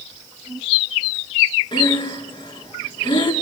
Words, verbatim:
(no speech)